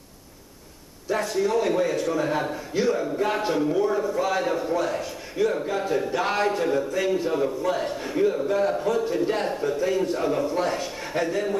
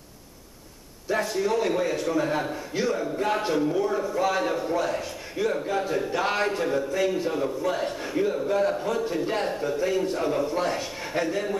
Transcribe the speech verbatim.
That's the only way it's going to happen. You have got to mortify the flesh. You have got to die to the things of the flesh. You have got to put to death the things of the flesh. And then